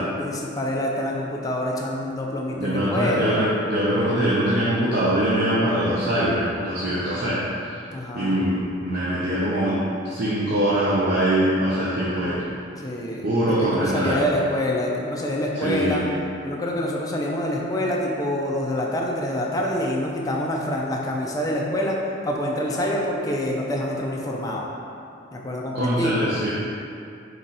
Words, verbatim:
Parela está la computadora echando plomito. Ya, ya, ya, ya lo que pasa es que yo no tenía computador y yo me iba para Cyber, la cibercafé. Y Ajá. me metía como cinco horas a jugar ahí para pasar el tiempo ahí. Sí, Puro después que uno salía de la corretear. escuela, después que uno salía de la escuela, Sí, yo me acuerdo que nosotros salíamos de la escuela tipo dos de la tarde, tres de la tarde, y ahí nos quitábamos las, fran- las camisas de la escuela para poder entrar al cyber porque no te dejan entrar uniformado. Me acuerdo completito. cónchale, sí.